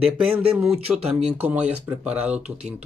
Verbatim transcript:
Depende mucho también cómo hayas preparado tu tintura.